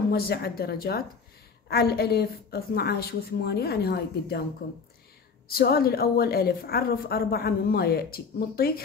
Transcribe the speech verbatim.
موزع على الدرجات على الألف اثنى عشر وثمانية، يعني هاي قدامكم. السؤال الأول ألف، عرف أربعة مما يأتي. مطيك